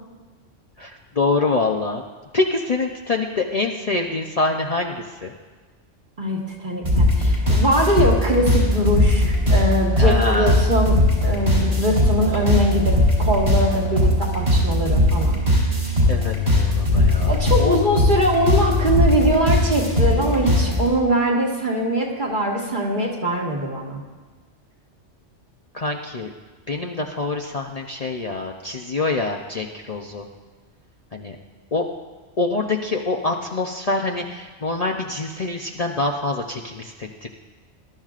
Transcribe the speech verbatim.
Doğru valla. Peki senin Titanic'te en sevdiğin sahne hangisi? Ay Titanic'te. Vardı ya o klasik duruş. Ee, Jack Wilson, e, rıhtımın önüne gidip kollarını birlikte açmaları falan. Evet. Ya. Çok uzun süre onun hakkında videolar çektiler ama hiç onun verdiği samimiyet kadar bir samimiyet vermedi bana. Kanki, benim de favori sahnem şey ya, çiziyor ya Jack Rose'u. Hani o o oradaki o atmosfer hani normal bir cinsel ilişkiden daha fazla çekim hissettim.